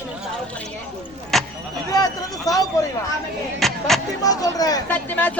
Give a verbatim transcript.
சத்தியமா சொல்றேன். சத்தியமா